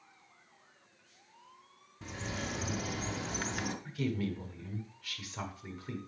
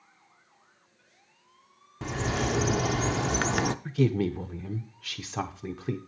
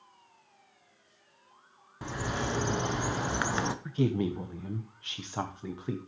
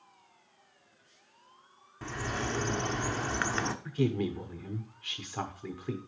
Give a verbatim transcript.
"Forgive me, William," she softly pleaded.